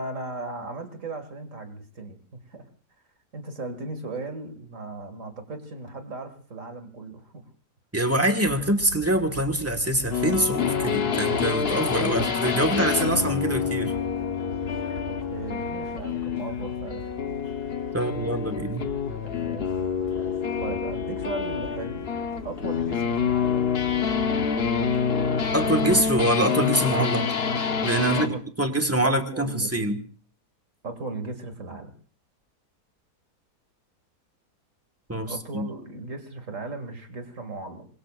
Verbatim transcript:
انا عملت كده عشان انت عجزتني. انت سألتني سؤال ما ما اعتقدش ان حد عارفه في العالم كله. يا ابو علي، مكتبة اسكندرية وبطليموس اللي اسسها، فين الصعوبة في كده؟ انت انت بتأفور قوي على فكرة، جاوبت على اسئلة اصعب من كده بكتير. إيه، ماشي يعني ممكن نقفل فعلا. طب يلا بينا. ماشي. طيب اديك سؤال حلو. اطول جسر في العالم. اطول جسر ولا اطول جسر معلق؟ لان انا فاكر اطول اطول جسر معلق ده كان في اطول جسر. الصين. اطول جسر في العالم. في الصين. اطول جسر في العالم مش جسر معلق.